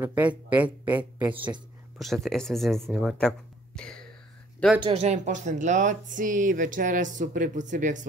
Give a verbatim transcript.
pet, pet, pet, pet, šest. Pošto ja sam zemljicina gore, tako. Dobar čao, želim pošten dlaci. Večera su prvi put sebi